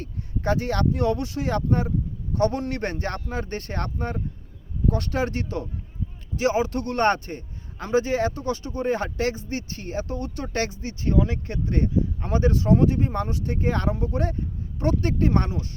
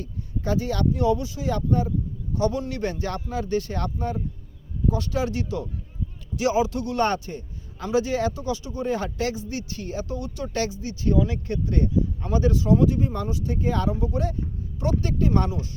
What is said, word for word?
কাজেই আপনি অবশ্যই আপনার খবর নেবেন যে আপনার দেশে আপনার কষ্টার্জিত যে অর্থগুলো আছে, আমরা যে এত কষ্ট করে ট্যাক্স দিচ্ছি, এত উচ্চ ট্যাক্স দিচ্ছি, অনেক ক্ষেত্রে আমাদের শ্রমজীবী মানুষ থেকে আরম্ভ করে প্রত্যেকটি মানুষ